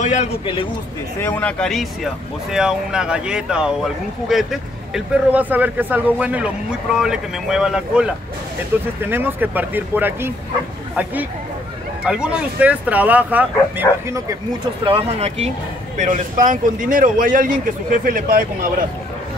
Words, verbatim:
hay algo que le guste, sea una caricia o sea una galleta o algún juguete, el perro va a saber que es algo bueno y lo muy probable que me mueva la cola. Entonces tenemos que partir por aquí. Aquí, alguno de ustedes trabaja, me imagino que muchos trabajan aquí, pero les pagan con dinero, o hay alguien que su jefe le pague con abrazos.